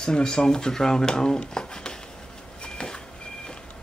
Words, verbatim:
Sing a song to drown it out.